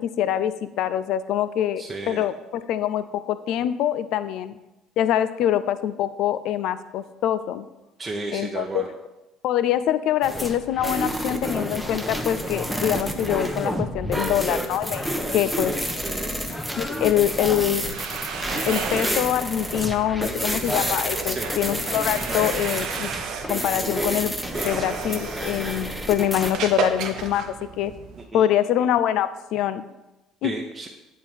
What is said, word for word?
quisiera visitar, o sea, es como que, Sí, pero pues tengo muy poco tiempo y también, ya sabes que Europa es un poco eh, más costoso. sí, sí, tal Entonces, cual. podría ser que Brasil es una buena opción teniendo en cuenta pues que, digamos que yo voy con la cuestión del dólar, ¿no? Y me dices que pues el, el, el peso argentino, no sé cómo se llama, eh, pues, Sí. tiene un valor alto eh, en comparación con el de Brasil, eh, pues me imagino que el dólar es mucho más, así que podría ser una buena opción. Y Sí, sí.